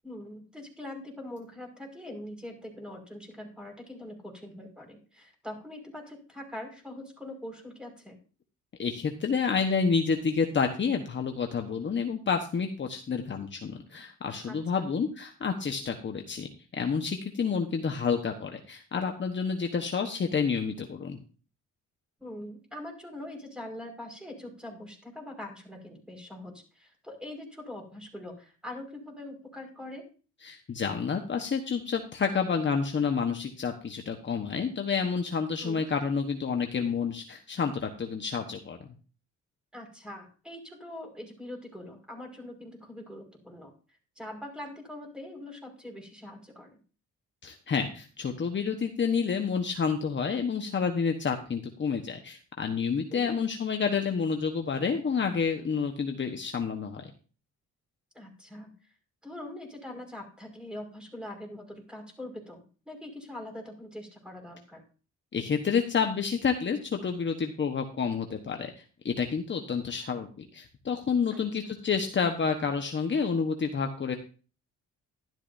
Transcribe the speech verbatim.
হুম, তো এই যে ক্লান্তি বা মন খারাপ থাকলে নিজের দেখবেন অর্জন স্বীকার করাটা কিন্তু অনেক কঠিন হয়ে পড়ে। তখন ইতিবাচক থাকার সহজ কোনো কৌশল কি আছে? এক্ষেত্রে আয়নায় নিজের দিকে তাকিয়ে ভালো কথা বলুন এবং পাঁচ মিনিট পছন্দের গান শুনুন। আর শুধু আচ্ছা। ভাবুন, আর চেষ্টা করেছি। এমন স্বীকৃতি মন কিন্তু হালকা করে। আর আপনার জন্য যেটা সহজ সেটাই নিয়মিত করুন। হুম, আমার জন্য এই যে জানলার পাশে চুপচাপ বসে থাকা বা গান শোনা কিন্তু বেশ সহজ। তো এই যে ছোট অভ্যাসগুলো আরো কিভাবে উপকার করে? জানলার পাশে চুপচাপ থাকা বা গান শোনা মানসিক চাপ কিছুটা কমায়। তবে এমন শান্ত হুম। সময় কাটানো কিন্তু অনেকের মন শান্ত রাখতেও কিন্তু সাহায্য করে। আচ্ছা, এই ছোট এই যে বিরতিগুলো আমার জন্য কিন্তু খুবই গুরুত্বপূর্ণ। চাপ বা ক্লান্তি কমাতে এগুলো সবচেয়ে বেশি সাহায্য করে। হ্যাঁ, ছোট বিরতিতে নিলে মন শান্ত হয় এবং সারাদিনের চাপ কিন্তু কমে যায়। আর নিয়মিত হুম। এমন সময় কাটালে মনোযোগও বাড়ে এবং আগে ন কিন্তু বেশ সামলানো হয়। আচ্ছা, ধরুন এই যে টানা চাপ থাকলে এই অভ্যাসগুলো আগের মতন কাজ করবে তো, নাকি কিছু আলাদা তখন চেষ্টা করা দরকার? এক্ষেত্রে চাপ বেশি থাকলে ছোট বিরতির প্রভাব কম হতে পারে। এটা কিন্তু অত্যন্ত স্বাভাবিক। তখন নতুন আচ্ছা। কিছু চেষ্টা বা কারো সঙ্গে অনুভূতি ভাগ করে